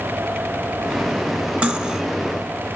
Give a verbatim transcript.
(no speech)